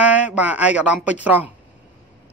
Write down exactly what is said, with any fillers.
bà ai cả đom pích so